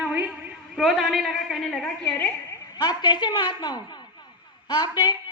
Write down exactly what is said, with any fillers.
हुई, क्रोध आने लगा, कहने लगा कि अरे आप कैसे महात्मा हो, आपने